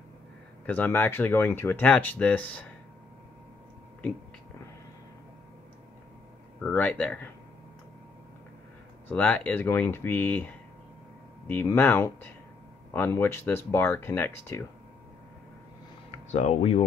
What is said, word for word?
because I'm actually going to attach this right there. So that is going to be the mount on which this bar connects to. So we will